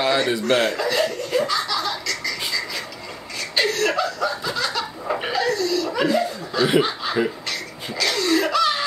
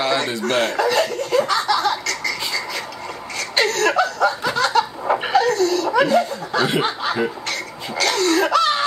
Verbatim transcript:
God is back.